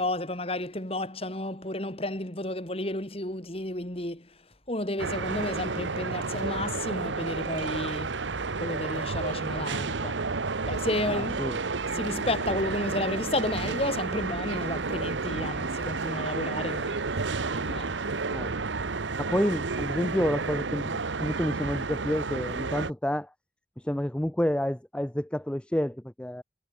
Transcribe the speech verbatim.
cose, poi magari te bocciano oppure non prendi il voto che volevi e lo rifiuti, quindi uno deve secondo me sempre impegnarsi al massimo e vedere poi quello che riesce a racimolare. Se si rispetta quello che uno si era prefissato meglio, è sempre bene, altrimenti si continua a lavorare. Ma poi ad esempio la cosa che comunque mi sembra di capire è che intanto te mi sembra che comunque hai, hai azzeccato le scelte, perché